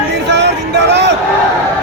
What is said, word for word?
जिंदाबाद।